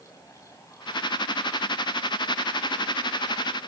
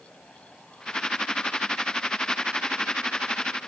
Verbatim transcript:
(no speech)